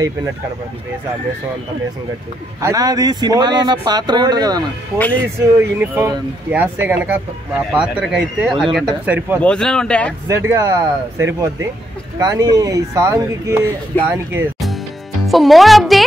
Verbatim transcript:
అయిపోయినట్టు కనపడుతుంది ఫేస్. ఆ మేసం అంతా మేసం కట్టి పోలీసు యూనిఫామ్ వేస్తే గనక ఆ పాత్రకి అయితే ఆ గెటప్ సరిపోతుంది, ఎగ్జాక్ట్ గా సరిపోద్ది. కానీ ఈ సాంగ్ కి దానికి